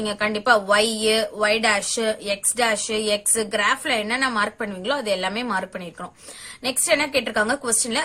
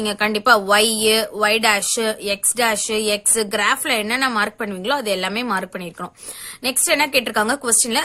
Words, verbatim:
நீங்க கண்டிப்பா y, y dash, x dash, x கிராஃப்ல என்னென்ன மார்க் பண்ணுவீங்களோ அது எல்லாமே மார்க் பண்ணிருக்கணும். நெக்ஸ்ட் என்ன கேட்டிருக்காங்க क्वेश्चनல